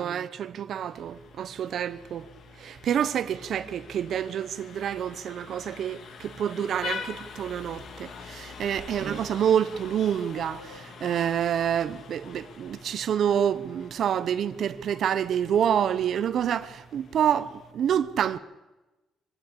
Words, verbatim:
Eh, ci ho giocato a suo tempo, però sai che c'è, che, che Dungeons and Dragons è una cosa che, che può durare anche tutta una notte, eh, è una cosa molto lunga, eh, beh, beh, ci sono, so, devi interpretare dei ruoli, è una cosa un po' non tanto